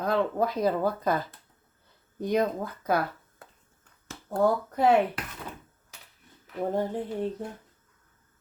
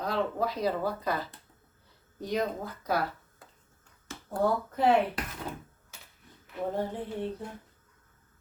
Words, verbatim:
hal wax yar wakaa iyo wax ka okay walaalahayga